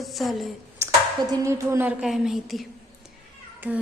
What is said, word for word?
झालंय, कधी नीट होणार काय माहिती.